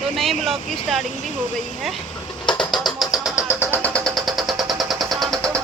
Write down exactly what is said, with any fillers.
तो नए ब्लॉग की स्टार्टिंग भी हो गई है और मौसम आज शाम को